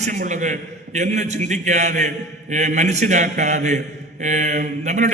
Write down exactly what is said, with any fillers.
ആവശ്യമുള്ളത് എന്ന് ചിന്തിക്കാതെ മനസ്സിലാക്കാതെ നമ്മളുടെ